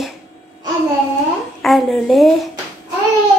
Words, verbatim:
L L